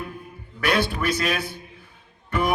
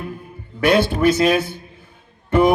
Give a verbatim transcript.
best wishes to